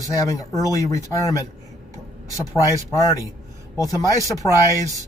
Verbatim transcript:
having an early retirement surprise party. Well, to my surprise,